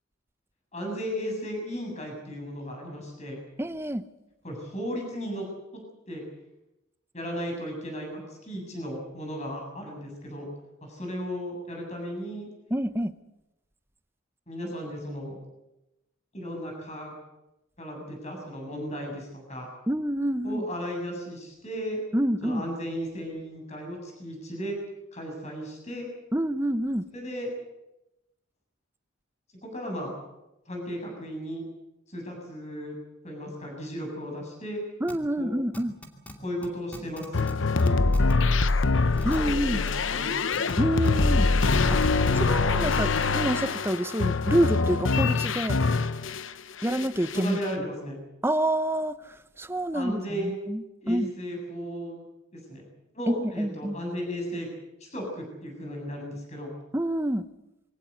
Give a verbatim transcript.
安全衛生委員会というものがありまして、ええ、これ法律にのっとってやらないといけない月一のものがあるんですけど、まあ、それをやるために、うんうん、皆さんでそのいろんな科から出たその問題ですとかを洗い出しして、うんうん、その安全衛生委員会を月一で開催して、うんうんうん、それでそこからまあ関係各位に通達といいますか議事録を出して、うんうんうんうん、こういうことをしてます、うんうんうん、そのなんか今おっしゃってた通りそういうルールというか法律でやらなきゃいけない。それありますね。ああ、そうなんですね。安全衛生法ですね。の、えーと、安全衛生規則っていうふうになるんですけど、うん、